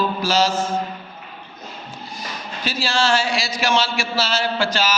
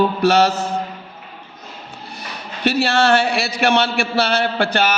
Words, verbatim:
plus, फिर यहाँ है h का मान कितना है पचास,